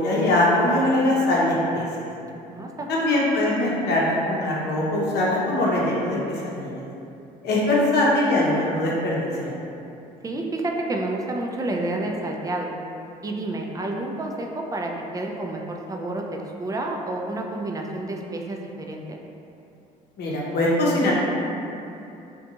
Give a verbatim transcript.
y allá por lo general salen especies. También puedes mezclarlas con arroz o usarlas como relleno de quesadillas. Es versátil y ayuda a no desperdiciar. Sí, fíjate que me gusta mucho la idea del salteado. Y dime, ¿algún consejo para que queden con mejor sabor o textura o una combinación de especias diferentes? Mira, puedes cocinar